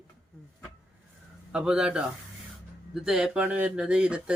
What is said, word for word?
അപ്പോൾ ഇതാട്ടോ ഇത് തേപ്പാണ് വരുന്നത് ഇരുപത്തി